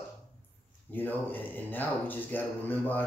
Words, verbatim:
You know, and, and now we just got to remember our